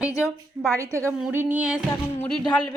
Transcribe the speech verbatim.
এই যে বাড়ি থেকে মুড়ি নিয়ে এসে এখন মুড়ি ঢালবে।